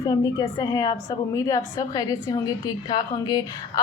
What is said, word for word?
Family कैसे हैं आप सब। उम्मीद है आप सब खैरियत से होंगे, ठीक ठाक होंगे।